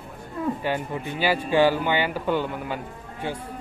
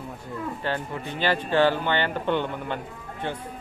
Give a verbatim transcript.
dan bodinya juga lumayan tebal teman-teman. Jos.